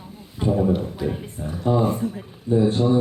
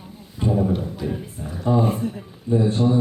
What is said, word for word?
경험은 어때요? 아, 네, 저는